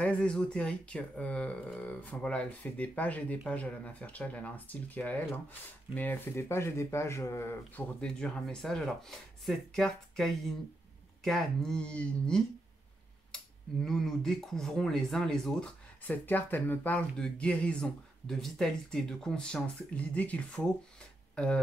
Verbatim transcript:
très ésotérique, euh, enfin voilà, elle fait des pages et des pages, Alana Fairchild, elle a un style qui est à elle, hein, mais elle fait des pages et des pages euh, pour déduire un message. Alors, cette carte Kanini, nous nous découvrons les uns les autres, cette carte, elle me parle de guérison, de vitalité, de conscience, l'idée qu'il faut... Euh,